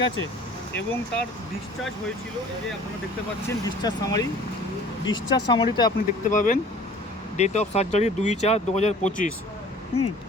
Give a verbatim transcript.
ঠিক আছে, এবং তার ডিসচার্জ হয়েছিল, এই যে আপনারা দেখতে পাচ্ছেন ডিসচার্জ সামারি। ডিসচার্জ সামারিতে আপনি দেখতে পাবেন ডেট অফ সার্জারি দুই চার দু হাজার পঁচিশ হুম